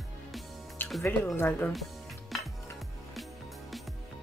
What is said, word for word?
The video was like um